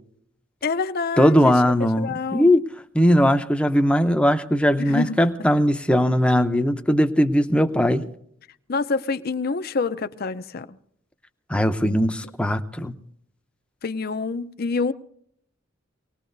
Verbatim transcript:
É Todo verdade, ano. Supernatural. Ih, menino, eu acho que eu já vi mais, eu acho que eu já vi mais Capital Inicial na minha vida do que eu devo ter visto meu pai. Nossa, eu fui em um show do Capital Inicial. Ah, eu fui nos quatro. Fui em um, e um